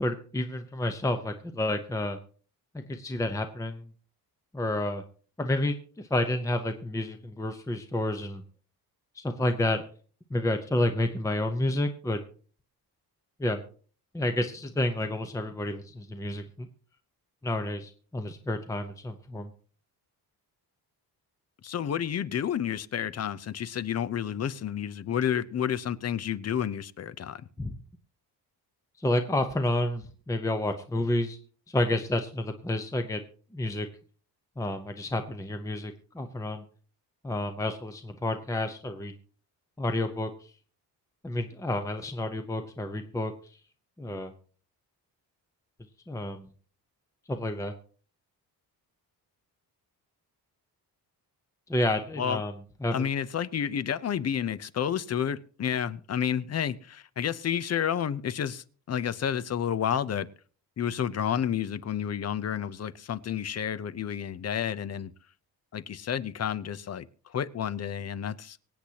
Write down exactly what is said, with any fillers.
But even for myself, I could like uh, I could see that happening, or uh, or maybe if I didn't have like the music in grocery stores and stuff like that, maybe I'd start like making my own music. But yeah, yeah, I guess it's the thing. Like almost everybody listens to music n- nowadays on their spare time in some form. So what do you do in your spare time since you said you don't really listen to music? What are what are some things you do in your spare time? So like off and on, maybe I'll watch movies. So I guess that's another place I get music. Um, I just happen to hear music off and on. Um, I also listen to podcasts. I read audiobooks. I mean, um, I listen to audiobooks. I read books. Uh, it's, um, stuff like that. So yeah, it, Well, um, I I haven't. mean, it's like you you're definitely being exposed to it. Yeah. I mean, hey, I guess to each their own. It's just like I said, it's a little wild that you were so drawn to music when you were younger and it was like something you shared with you and your dad. And then like you said, you kind of just like quit one day and that's